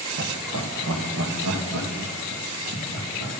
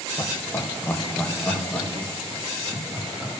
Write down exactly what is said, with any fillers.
(no speech)